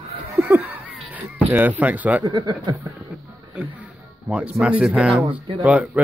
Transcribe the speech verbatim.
Yeah, thanks for that. Mike's massive hands. Right.